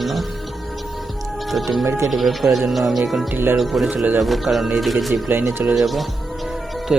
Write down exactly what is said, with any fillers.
তো টিমমেটকে রিভাইভ করার জন্য আমি এখন টিলার উপরে চলে যাব, কারণ এইদিকে জিপ লাইনে চলে যাব। তো